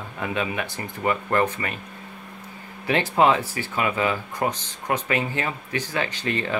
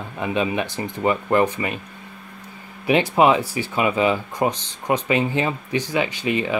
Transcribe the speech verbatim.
and um, that seems to work well for me. The next part is this kind of a cross cross beam here. This is actually a